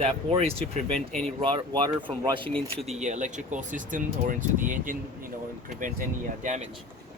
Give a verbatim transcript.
Step four is to prevent any water from rushing into the electrical system or into the engine, you know, and prevent any uh, damage.